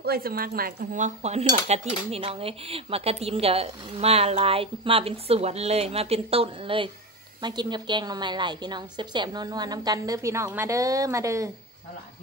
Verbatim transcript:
โอ้ยจะมากมากหัวควันหมากกระถินพี่น้องเลยหมากกระถินกับมาลายมาเป็นสวนเลยมาเป็นต้นเลยมากินกับแกงหน่อไม้ไหลพี่น้องแซ่บๆนัวๆน้ำกันเด้อพี่น้องมาเด้อมาเด้อ